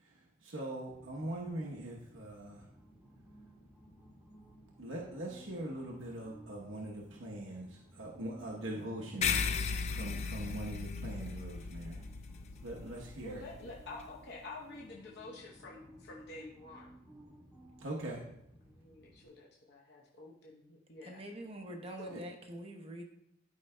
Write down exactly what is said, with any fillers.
So I'm wondering if, uh, let, let's share a little bit of, of one of the plans, uh, of devotion from, from one of your plans, Rosemary. Let, let's hear it. Let, let, I'll, okay, I'll read the devotion from, from day one. Okay. Let me make sure that's what I have open. Yeah. And maybe when we're done with that, can we read